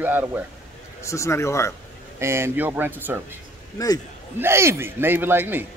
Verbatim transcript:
You're out of where? Cincinnati, Ohio. And your branch of service? Navy. Navy. Navy like me.